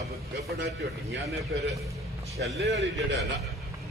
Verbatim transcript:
ਗੱਬੜਾ ਝੁੱਟੀਆਂ ਨੇ ਫਿਰ ਛੱਲੇ ਵਾਲੀ ਜਿਹੜਾ ਨਾ